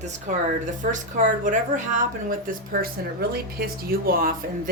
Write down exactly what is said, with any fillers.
this card, the first card, whatever happened with this person, it really pissed you off, and